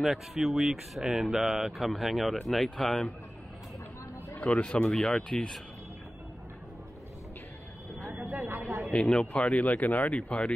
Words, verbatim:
next few weeks and uh, come hang out at nighttime, go to some of the arties. Ain't no party like an arty party.